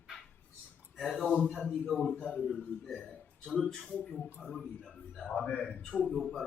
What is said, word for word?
애가 옳다, 네가 옳다 그러는데 저는 초교파로 일합니다. 아, 네. 초교파